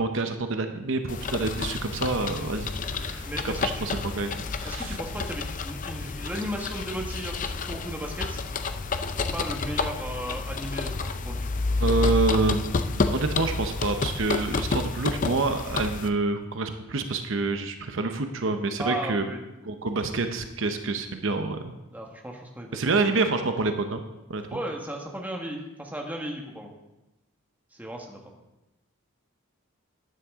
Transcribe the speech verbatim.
Là j'attendais l'animé pour tout à la dessus comme ça, euh, ouais. Mais qu'après je pensais pas quand même. Est-ce que tu penses pas qu'avec l'animation de Demon Slayer sur Kuroko no Basket, c'est pas le meilleur euh, animé pour Euh... Honnêtement je pense pas, parce que Sport Block, moi, elle me correspond plus parce que je préfère le foot, tu vois, mais c'est ah, vrai que oui. Kuroko Basket, qu'est-ce que c'est bien, ouais. Ah, franchement, je pense qu'on est... C'est bien animé franchement pour l'époque, non? Honnêtement. Ouais, ça, ça a pas bien vieilli, enfin ça a bien vieilli du coup, pardon. C'est vraiment, c'est d'accord.